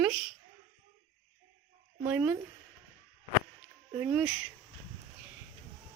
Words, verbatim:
Ölmüş. Maymun ölmüş.